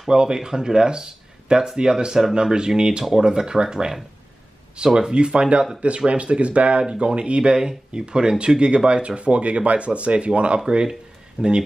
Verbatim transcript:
twelve eight hundred S, that's the other set of numbers you need to order the correct RAM. So if you find out that this RAM stick is bad, you go into eBay, you put in two gigabytes or four gigabytes, let's say, if you want to upgrade, and then you